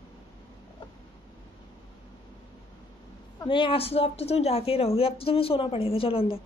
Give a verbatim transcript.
मैं यहाँ से तो अब तो तुम जाके ही रहोगे, अब तो तुम्हें सोना पड़ेगा, चलो अंदर।